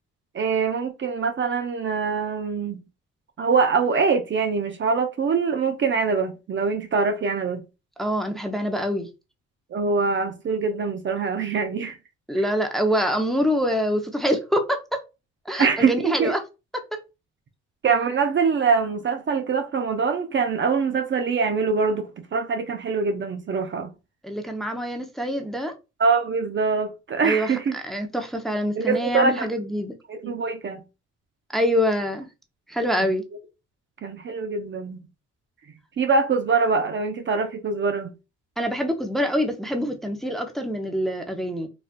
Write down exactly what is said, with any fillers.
آه، ممكن مثلا آم، هو اوقات يعني مش على طول، ممكن عنبة لو انتي تعرفي عنبة. اه انا بحب عنبه قوي. هو عسول جدا بصراحة يعني. لا لا، هو امور و- وصوته حلو. اغانيه حلوه. كان منزل مسلسل كده في رمضان، كان اول مسلسل ليه يعمله برضه، كنت اتفرجت عليه كان حلو جدا بصراحة. اللي كان معاه ميان السيد ده. اه بالظبط. ايوه ح- تحفه فعلا، الاسم مستنيه طلع يعمل كان حاجه جديده. اسمه بويكا. ايوه حلوه قوي. كان حلو جدا. في بقى كزبرة بقى، لو انتي تعرفي كزبرة. انا بحب كزبره قوي، بس بحبه في التمثيل اكتر من الاغاني.